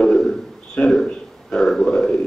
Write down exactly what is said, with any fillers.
centers, Paraguay,